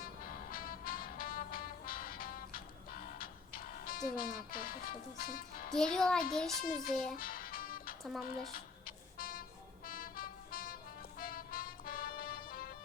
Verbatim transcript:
Dur ben arkadaşlar. Geliyorlar geliş müziği. Tamamdır.